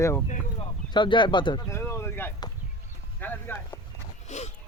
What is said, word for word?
দেখো সব জায়গায় পাথর।